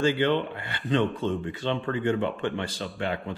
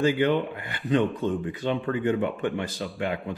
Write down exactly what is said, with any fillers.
Where they go, I have no clue because I'm pretty good about putting my stuff back once